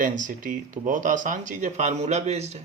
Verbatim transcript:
Density तो बहुत आसान चीज़ है, फार्मूला बेस्ड है।